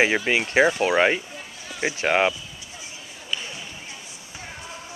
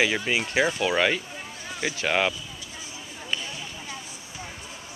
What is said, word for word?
You're being careful, right? Good job.